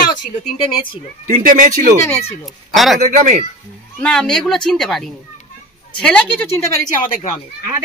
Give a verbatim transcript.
ছিল, তিনটে মেয়ে ছিল। তিনটে মেয়ে ছিল? তিনটে মেয়ে ছিল। আমাদের গ্রামের? না, মেয়েগুলো চিনতে পারিনি, ছেলে কিছু চিনতে পেরেছি আমাদের গ্রামে।